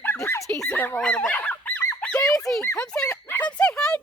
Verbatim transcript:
Just teasing him a little bit. Daisy, come say, come say hi.